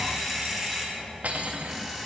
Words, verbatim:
(no speech)